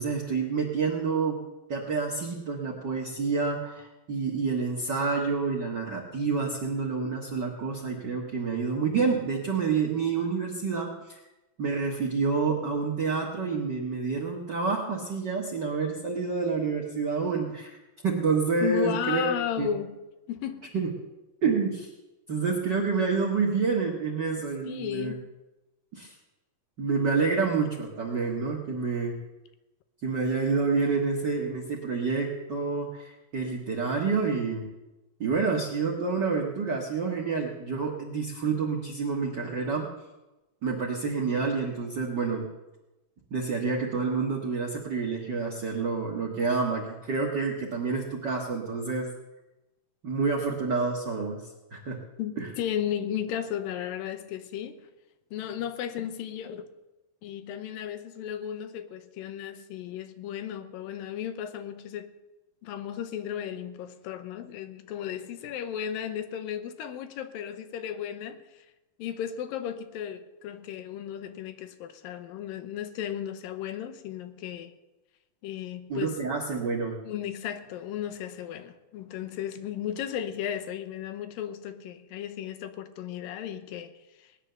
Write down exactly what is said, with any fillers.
Entonces estoy metiendo de a pedacitos la poesía y, y el ensayo y la narrativa, haciéndolo una sola cosa y creo que me ha ido muy bien. De hecho, me di, mi universidad me refirió a un teatro y me, me dieron trabajo así ya, sin haber salido de la universidad aún. Entonces, wow. creo que, entonces creo que me ha ido muy bien en, en eso. Sí. Me, me alegra mucho también, ¿no? Que me... que me haya ido bien en ese, en ese proyecto eh, literario y, y bueno, ha sido toda una aventura, ha sido genial. Yo disfruto muchísimo mi carrera, me parece genial y entonces, bueno, desearía que todo el mundo tuviera ese privilegio de hacer lo, lo que ama, que creo que, que también es tu caso, entonces muy afortunados somos. Sí, en mi, mi caso la verdad es que sí, no, no fue sencillo. Y también a veces luego uno se cuestiona si es bueno, pues bueno, a mí me pasa mucho ese famoso síndrome del impostor, ¿no? Como de sí seré buena en esto, me gusta mucho, pero sí seré buena. Y pues poco a poquito creo que uno se tiene que esforzar, ¿no? No, no es que uno sea bueno, sino que... Eh, pues, uno se hace bueno. Un, exacto, uno se hace bueno. Entonces, muchas felicidades hoy, me da mucho gusto que hayas tenido esta oportunidad y que